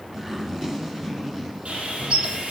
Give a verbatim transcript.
(no speech)